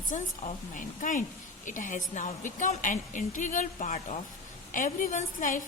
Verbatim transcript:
citizens of mankind. It has now become an integral part of everyone's life.